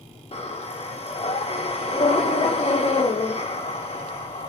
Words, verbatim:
(no speech)